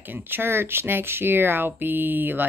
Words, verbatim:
in church next year. I'll be like